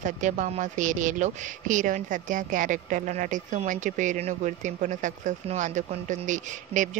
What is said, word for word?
సత్యభామ సీరియల్లో హీరోయిన్ సత్య క్యారెక్టర్లో నటిస్తూ మంచి పేరును, గుర్తింపును, సక్సెస్ను అందుకుంటుంది. డెబ్యూ